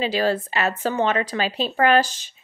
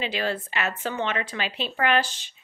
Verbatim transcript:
going to do is add some water to my paintbrush